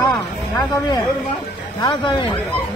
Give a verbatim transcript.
சாமி சாமி